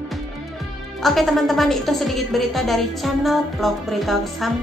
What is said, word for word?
Oke teman-teman, itu sedikit berita dari channel vlog berita